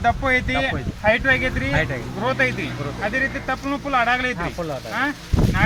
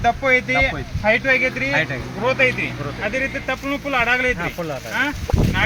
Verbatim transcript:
ದಪ್ಪ ಐತಿ, ಹೈಟ್ ಆಗೈತ್ರಿ, ಗ್ರೋತ್ ಐತಿ. ಅದೇ ರೀತಿ ತಪ್ಪನು ಫುಲ್ ಅಡಾಗ್ಲೈತಿ.